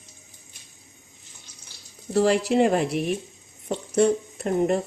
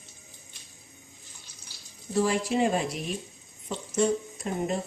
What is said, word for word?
धुवायची नाही भाजी, फक्त थंड